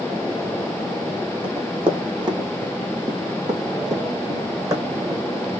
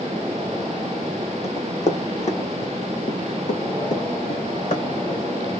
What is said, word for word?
(no speech)